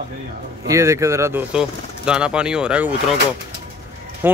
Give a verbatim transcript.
ये देखे जरा दोस्तों, दाना पानी हो रहा है कबूतरों को।